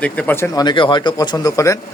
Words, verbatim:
দেখতে পাচ্ছেন অনেকে হয়তো পছন্দ করেন।